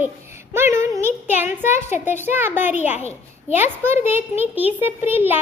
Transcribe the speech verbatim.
म्हणून मी त्यांचा शतशः आभारी आहे. या स्पर्धेत मी तीस एप्रिलला